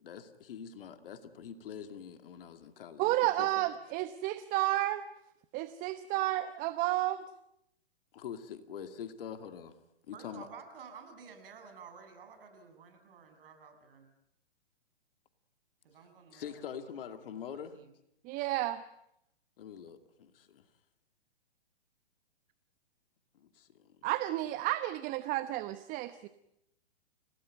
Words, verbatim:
That's he's my. That's the he pledged me when I was in college. Who the um is Six Star? Is Six Star evolved? Who is six? Wait, Six Star? Hold on. You First talking off, about? I come, I'm gonna be in Maryland already. All I gotta do is rent a car and drive out there. Cause I'm gonna. Six Star? You talking about a promoter? Yeah. Let me look. Let me see. Let me see. I just need. I need to get in contact with Sexy.